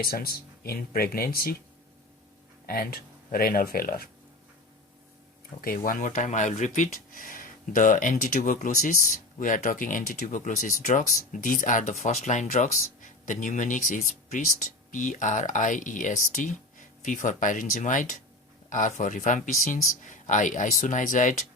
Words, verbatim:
complications in pregnancy and renal failure. Okay, one more time I will repeat. The antituberculosis, we are talking antituberculosis drugs. These are the first line drugs. The mnemonics is PRIEST, P R I E S T, P for pyrazimide, R for rifampicin, I isoniazid,